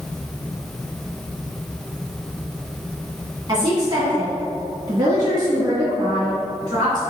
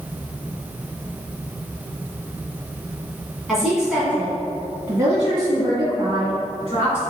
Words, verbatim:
As he expected, the villagers who heard the cry dropped